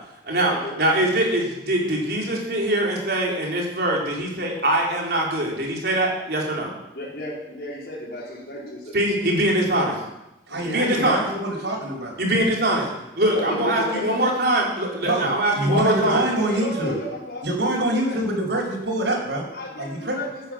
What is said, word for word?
Now, now is it, is, did, did Jesus sit here and say in this verse, did he say, I am not good? Did he say that? Yes or no? Yeah, yeah, yeah he said it. That's See, he being dishonest. He being dishonest. You being dishonest. Look, I'm going to ask you one more time. Look, no, I'm going to ask you one more time. You're going on YouTube. You're going on YouTube with the verses pulled up, bro. Like, you tripping?